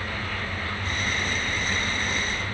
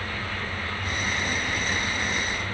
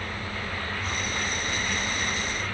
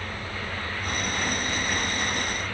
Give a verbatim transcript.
(no speech)